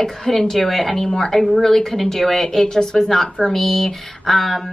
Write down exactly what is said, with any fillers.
I couldn't do it anymore. I really couldn't do it. It just was not for me. Um,